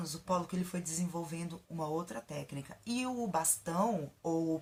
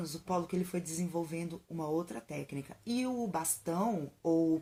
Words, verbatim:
O Paulo que ele foi desenvolvendo uma outra técnica. E o bastão, ou